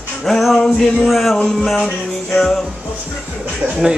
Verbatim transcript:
Round and round the mountain we go.